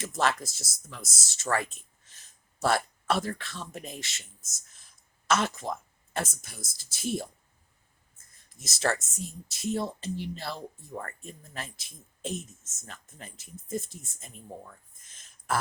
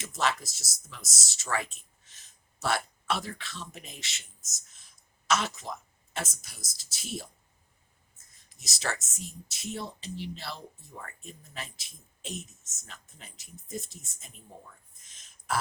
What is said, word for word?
The black is just the most striking. But other combinations, aqua as opposed to teal. You start seeing teal and you know you are in the nineteen eighties, not the nineteen fifties anymore.